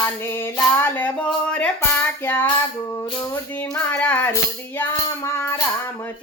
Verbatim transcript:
અને લાલ બોર પાક્યા ગુરુજી મારા રુદિયા મારા